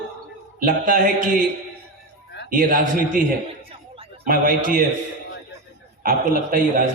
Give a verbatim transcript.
लगता है कि ये राजनीति है। माय वाई टी एफ, आपको लगता है ये राजनीति